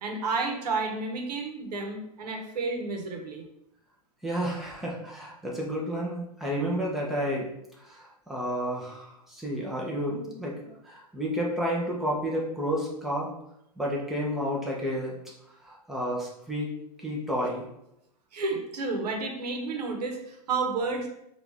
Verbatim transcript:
and I tried mimicking them and I failed miserably. Yeah, that's a good one. I remember that I uh, see uh, you like we kept trying to copy the crow's car, but it came out like a uh, squeaky toy. True, but it made me notice how birds